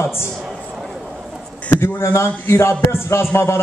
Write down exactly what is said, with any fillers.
Իդյունենանք իրաբես ռազմավար